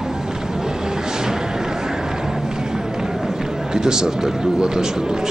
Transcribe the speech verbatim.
Գիտես Արտակ, դու վատ աշխատող